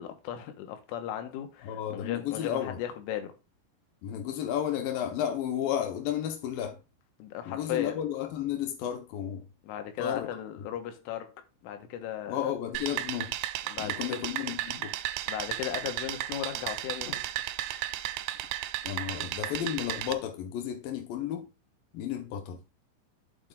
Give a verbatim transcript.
الابطال الابطال اللي عنده اه من ده من غير من الجزء غير ما حد الاول. ياخد باله. من الجزء الاول يا جدع، لا وهو قدام الناس كلها. ده الجزء حرفيا. الاول وقتل نيد ستارك بعد كده وطار. قتل روب ستارك بعد كده. اه اه بعد كده ابنه اللي بعد كنا كلنا بنحبه. بعد كده قتل جون سنو ورجعه تاني. يا نهار، ده فضل ملخبطك الجزء التاني كله. مين البطل؟